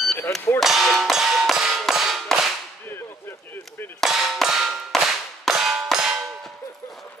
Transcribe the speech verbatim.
Unfortunately, you did, except you didn't finish.